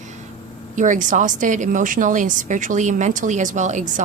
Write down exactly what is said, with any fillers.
You're exhausted emotionally and spiritually, mentally as well, exhausted.